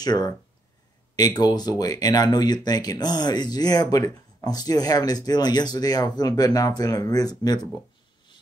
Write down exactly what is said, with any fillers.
sure it goes away. And I know you're thinking, oh, it's, yeah, but I'm still having this feeling. Yesterday I was feeling better. Now I'm feeling miserable.